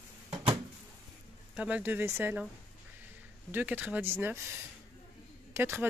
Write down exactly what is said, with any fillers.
Pas mal de vaisselle, hein. deux quatre-vingt-dix-neuf. quatre-vingt-dix-neuf.